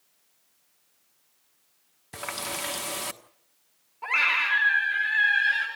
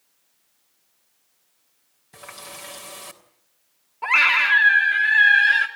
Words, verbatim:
(no speech)